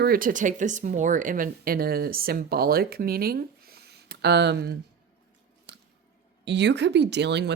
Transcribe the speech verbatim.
we were to take this more in a, in a symbolic meaning, um, you could be dealing with